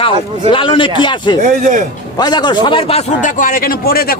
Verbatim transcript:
লালনে কি আছে? এই যে ওই দেখো সবার পাসপোর্ট দেখো, আর এখানে পড়ে দেখো